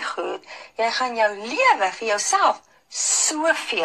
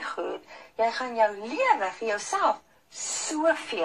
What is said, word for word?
goed. Jy gaan jou lewe vir jouself soveel